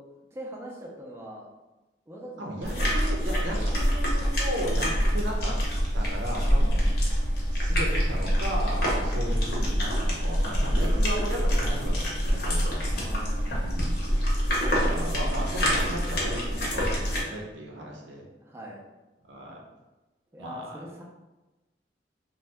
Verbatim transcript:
手離しちゃったのはわざと。あ、いやいやいや、そうじゃなかったから、多分出てきたのか、そういうふうになったのか、逆側をやったことないのか。はい。ああ、それさ。